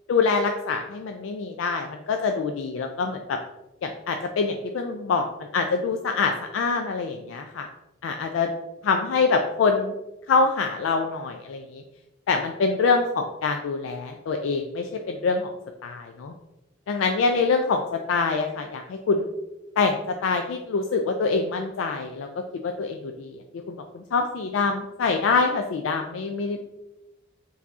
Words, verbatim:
ดูแลรักษาให้มันไม่มีได้ มันก็จะดูดี แล้วก็เหมือนแบบอย่าง อาจจะเป็นอย่างที่เพิ่งบอก มันอาจจะดูสะอาดสะอ้าน อะไรอย่างเงี้ยค่ะ อ่า อาจจะทำให้แบบคนเข้าหาเราหน่อย อะไรงี้ แต่มันเป็นเรื่องของการดูแลตัวเอง ไม่ใช่เป็นเรื่องของสไตล์เนาะ ดังนั้นเนี่ยในเรื่องของสไตล์อะค่ะ อยากให้คุณแต่งสไตล์ที่รู้สึกว่าตัวเองมั่นใจ แล้วก็คิดว่าตัวเองดูดี อย่างที่คุณบอกคุณชอบสีดำ ใส่ได้ค่ะสีดำ ไม่ ไม่ได้